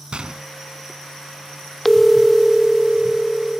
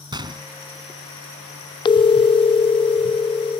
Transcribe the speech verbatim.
(no speech)